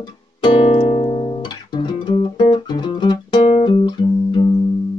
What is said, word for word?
(no speech)